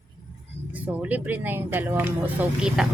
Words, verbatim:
So, libre na yung dalawa mo. So, kita